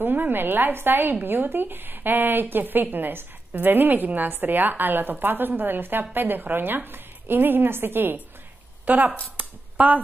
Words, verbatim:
με lifestyle, beauty ε, και fitness. Δεν είμαι γυμνάστρια, αλλά το πάθος μου τα τελευταία πέντε χρόνια είναι γυμναστική. Τώρα,